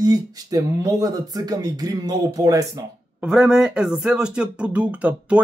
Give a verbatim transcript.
и ще мога да цъкам игри много по-лесно. Време е за следващият продукт, а той